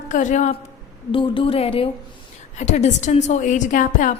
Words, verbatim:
कर रहे हो, आप दूर दूर रह रहे हो, एट अ डिस्टेंस हो, एज गैप है आप